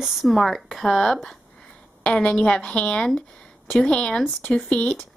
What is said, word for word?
Smart Cub. And then you have hand, two hands, two feet,